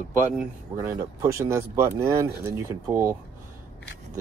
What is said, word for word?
The button, we're going to end up pushing this button in, and then you can pull